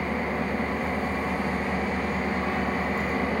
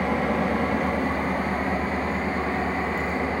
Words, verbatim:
(no speech)